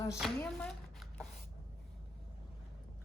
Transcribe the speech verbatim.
Зажими.